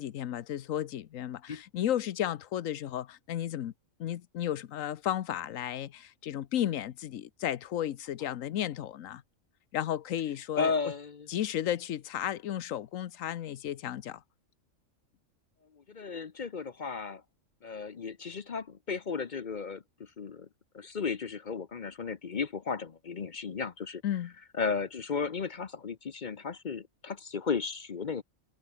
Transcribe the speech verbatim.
几天吧，再拖几天吧。你又是这样拖的时候，那你怎么你你有什么方法来这种避免自己再拖一次这样的念头呢？然后可以说我呃，及时的去擦，用手工擦那些墙角。我觉得这个的话，呃，也其实它背后的这个就是呃思维，就是和我刚才说那叠衣服化整为零也是一样，就是，嗯呃，就是说，因为它扫地机器人，它是它自己会学那个